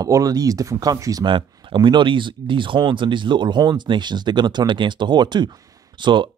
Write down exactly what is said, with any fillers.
all of these different countries, man. And we know these these horns and these little horns nations, they're going to turn against the Horde too. So